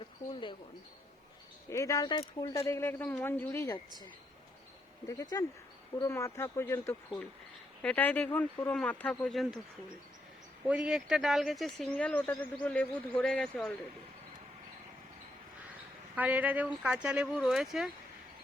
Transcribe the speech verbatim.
ফুল দেখুন, এই ডালটায় ফুলটা দেখলে একদম মন জুড়িয়ে যাচ্ছে। দেখেছেন পুরো মাথা পর্যন্ত ফুল, এটাই দেখুন পুরো মাথা পর্যন্ত ফুল। ওইদিকে একটা ডাল গেছে সিঙ্গেল, ওটাতে দুটো লেবু ধরে গেছে অলরেডি। আর এটা দেখুন কাঁচা লেবু রয়েছে,